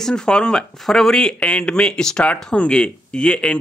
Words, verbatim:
Form February and में start होंगे। ये